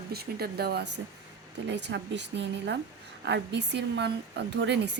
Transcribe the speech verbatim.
ছাব্বিশ মিটার দেওয়া আছে, তাহলে এই ছাব্বিশ নিয়ে নিলাম। আর বিসির মান ধরে নিছি